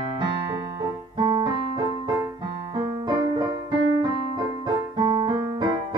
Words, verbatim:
(no speech)